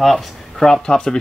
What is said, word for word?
tops, crop tops, every